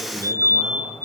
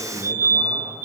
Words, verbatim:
Name cloud.